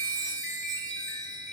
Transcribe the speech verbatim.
(no speech)